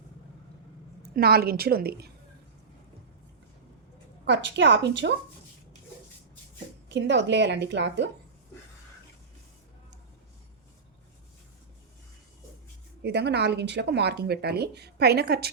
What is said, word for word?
నాలుగు ఇంచులు ఉంది. ఖర్చుకి హాఫ్ ఇంచు కింద వదిలేయాలండి క్లాత్. ఈ విధంగా నాలుగు ఇంచులకు మార్కింగ్ పెట్టాలి. పైన ఖర్చు